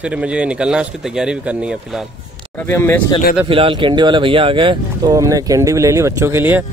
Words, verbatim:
फिर मुझे निकलना है, उसकी तैयारी भी करनी है फिलहाल। अभी हम मैच चल रहे थे, फिलहाल कैंडी वाले भैया आ गए तो हमने कैंडी भी ले ली बच्चों के लिए।